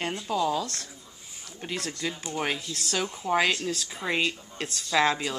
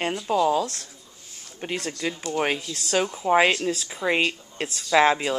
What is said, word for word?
and the balls. But he's a good boy. He's so quiet in his crate. It's fabulous.